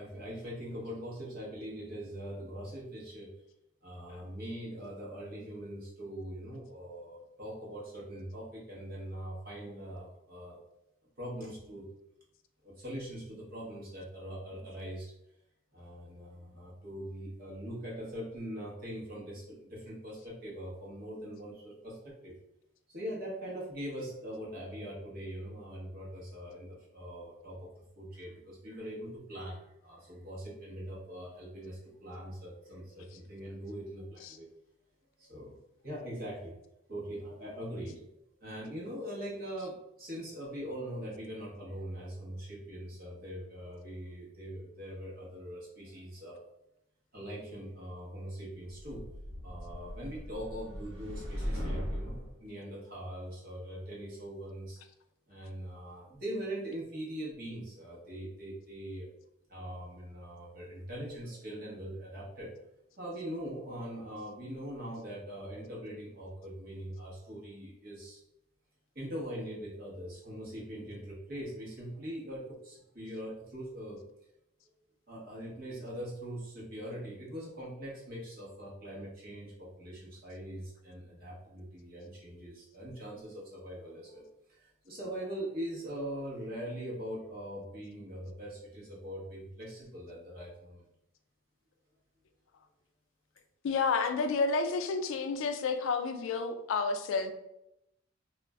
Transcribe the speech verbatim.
If I think about gossips, I believe it is uh, the gossip which uh, made uh, the early humans to you know uh, talk about certain topic and then uh, find uh, uh, problems to uh, solutions to the problems that are, are arise and uh, to uh, look at a certain uh, thing from this different perspective or from more than one perspective. So yeah, that kind of gave us uh, what we are today, you know, uh, and brought us uh, in the uh, top of the food chain because we were able to plan. Uh, so gossip ended up uh, helping us to plan cer- some certain thing and do it in a planned way. So yeah, exactly, totally uh, I agree. And you know, uh, like uh, since uh, we all know that we were not alone as Homo sapiens, uh, there uh, we there there were other species uh, like hum, uh, Homo sapiens too. Uh, when we talk of tho- those species like you know Neanderthals or uh, Denisovans, and uh, they weren't inferior beings. Uh, they they they um, and, uh, were intelligent, skilled, and well adapted. Uh, we know on uh, we know now that uh, interbreeding occurred, meaning our story is intertwined with others. Homo sapien didn't replace. We simply uh, took superior through uh, uh, uh, replace others through superiority. It was a complex mix of uh, climate change, population size, and adaptability and changes and chances of survival as well. So survival is uh, rarely about uh, being uh, the best. It is about being flexible at the right moment. Yeah, and the realization changes like how we view ourselves.